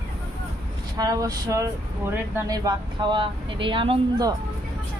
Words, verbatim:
সারা বছর ভোরের ধানে ভাত খাওয়া, এটাই আনন্দ।